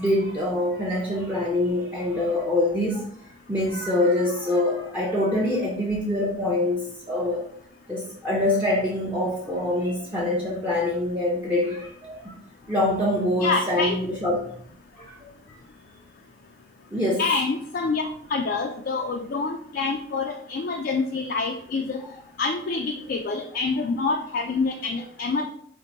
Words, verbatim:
did uh, financial planning and uh, all these means uh, just uh, I totally agree with your points. Uh, just understanding of uh, means financial planning and credit, long term Yeah, goals right. and short. Yes. And some young adults though don't plan for emergency. Life is unpredictable, and not having an emergency